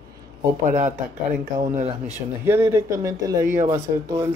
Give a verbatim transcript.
o para atacar en cada una de las misiones. Ya directamente la I A va a hacer todo el